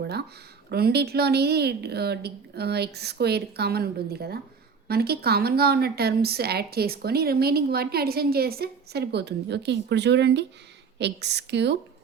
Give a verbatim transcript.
కూడా రెండిట్లోని X square common ఉంటుంది కదా, మనకి కామన్గా ఉన్న టర్మ్స్ యాడ్ చేసుకొని రిమైనింగ్ వాటిని అడిషన్ చేస్తే సరిపోతుంది. ఓకే, ఇప్పుడు చూడండి ఎక్స్ క్యూబ్